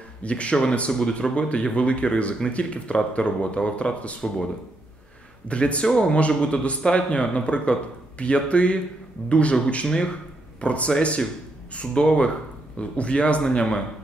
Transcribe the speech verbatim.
Якщо вони це будуть робити, є великий ризик не тільки втратити роботу, але втратити свободу. Для цього може бути достатньо, наприклад, п'яти дуже гучних процесів судових з ув'язненнями